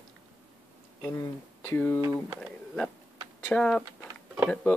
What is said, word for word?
into my laptop, netbook.